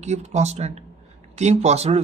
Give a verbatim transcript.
Keep constant. तीन password